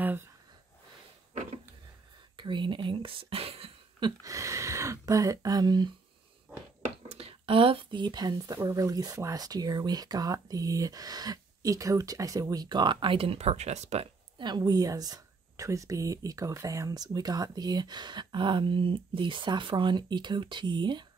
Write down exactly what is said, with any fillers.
have green inks. But um of the pens that were released last year, we got the Eco, I say we got, I didn't purchase, but we as TWSBI Eco fans, we got the um the Saffron Eco Tea.